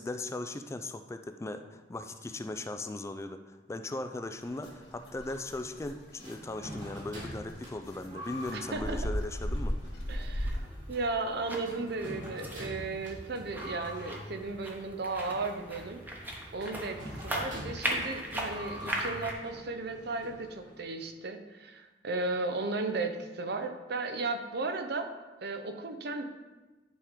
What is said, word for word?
ders çalışırken sohbet etme, vakit geçirme şansımız oluyordu. Ben çoğu arkadaşımla hatta ders çalışırken tanıştım yani. Böyle bir gariplik oldu bende. Bilmiyorum, sen böyle şeyler yaşadın mı? Ya anladım dediğini. Ee, tabii yani senin bölümün daha ağır bir bölüm. Onun da etkisi var. İşte şimdi hani ülkenin atmosferi vesaire de çok değişti. Ee, onların da etkisi var. Ben ya bu arada e, okurken